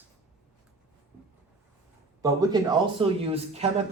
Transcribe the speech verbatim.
But we can also use chemical